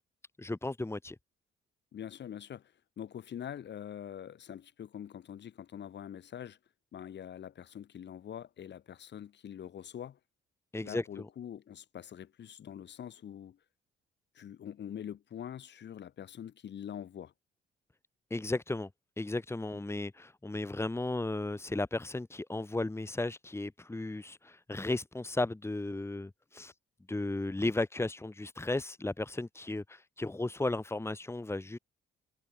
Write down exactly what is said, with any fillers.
Je pense de moitié. Bien sûr, bien sûr. Donc au final, heu, c'est un petit peu comme quand on dit quand on envoie un message, ben, il y a la personne qui l'envoie et la personne qui le reçoit. Là, pour le Exactement. coup, on se passerait plus dans le sens où tu on on met le point sur la personne qui l'envoie. Exactement, exactement. On met on met vraiment, heu, c'est la personne qui envoie le message qui est plus responsable de de l'évacuation du stress. La personne qui, heu, qui reçoit l'information va juste